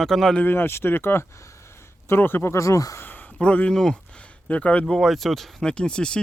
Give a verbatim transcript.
На каналі Війна чотири ка трохи покажу про війну, яка відбувається от на кінці січня.